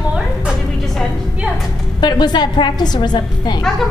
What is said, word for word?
More? Or did we just end? Yeah. But was that practice or was that the thing? How come